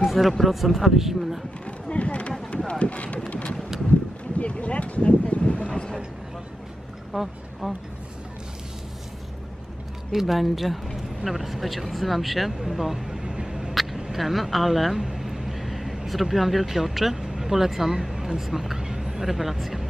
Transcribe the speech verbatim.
zero procent, ale zimne. Takie grzeczne. O, o. I będzie. Dobra, słuchajcie, odzywam się, bo ten, ale zrobiłam wielkie oczy. Polecam ten smak. Rewelacja.